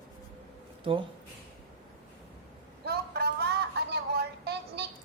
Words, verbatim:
તો